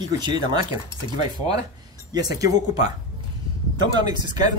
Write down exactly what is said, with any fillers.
que eu tirei da máquina. Essa aqui vai fora e essa aqui eu vou ocupar. Então, meu amigo, se inscreve